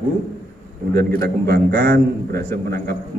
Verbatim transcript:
Kemudian kita kembangkan, berhasil menangkap